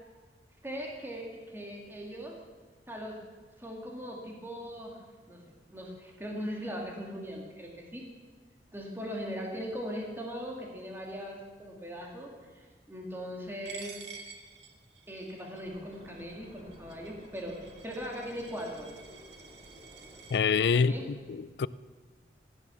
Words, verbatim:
sé que, que ellos, o sea, los, son como tipo, no sé, no, creo, no sé si la vaca es un rumiante, creo que sí. Entonces, por lo general tienen como un estómago que tiene varios como pedazos. Entonces, eh, ¿qué pasa lo mismo con los camellos, con los caballos? Pero creo que la vaca tiene cuatro. Hey, ¿Sí?